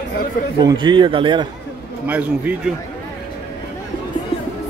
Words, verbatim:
Bom dia, galera. Mais um vídeo.